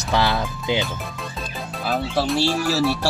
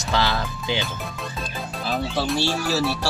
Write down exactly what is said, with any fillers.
pater. Ang tornilyo nito